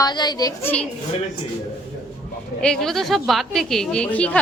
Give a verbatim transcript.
পাওয়া যায় দেখছি। এগুলো তো সব বাদ থেকে কি